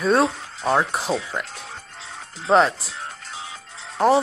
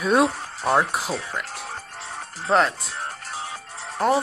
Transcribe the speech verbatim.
who are culprit. But all